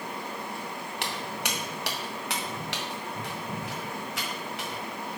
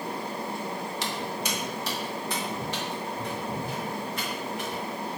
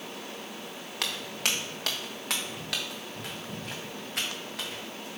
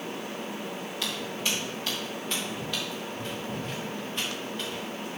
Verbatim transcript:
(no speech)